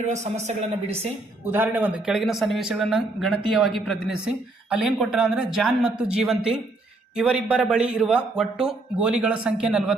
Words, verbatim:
ಇರುವ ಸಮಸ್ಯೆಗಳನ್ನು ಬಿಡಿಸಿ. ಉದಾಹರಣೆ ಒಂದು, ಕೆಳಗಿನ ಸನ್ನಿವೇಶಗಳನ್ನು ಗಣತೀಯವಾಗಿ ಪ್ರತಿನಿಧಿಸಿ. ಅಲ್ಲಿ ಏನು ಕೊಟ್ಟರ ಅಂದರೆ ಜಾನ್ ಮತ್ತು ಜೀವಂತಿ ಇವರಿಬ್ಬರ ಬಳಿ ಇರುವ ಒಟ್ಟು ಗೋಲಿಗಳ ಸಂಖ್ಯೆ ನಲವತ್ತು.